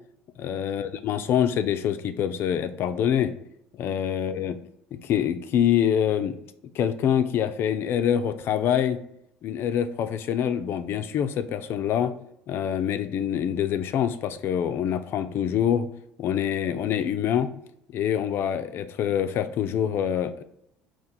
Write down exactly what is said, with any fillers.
Euh, le mensonge, c'est des choses qui peuvent se, être pardonnées. Euh, qui, qui, euh, quelqu'un qui a fait une erreur au travail, une erreur professionnelle, bon, bien sûr, cette personne-là euh, mérite une, une deuxième chance parce qu'on apprend toujours, on est, on est humain et on va être, faire toujours euh,